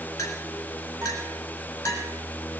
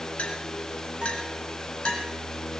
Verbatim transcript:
(no speech)